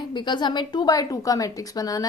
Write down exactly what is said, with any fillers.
because हमें to by two का matrix बनाना